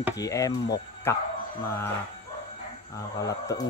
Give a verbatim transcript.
chị em một cặp mà à, gọi là tượng